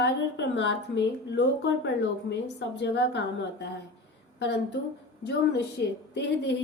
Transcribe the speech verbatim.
कार्य परमार्थ में लोक और परलोक में सब जगह काम आता है, परंतु जो मनुष्य देह देही